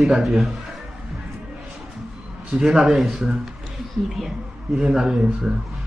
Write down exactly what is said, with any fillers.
你感觉？几天大便一次？一天。一天大便一次。